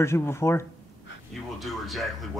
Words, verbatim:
you before? You will do exactly what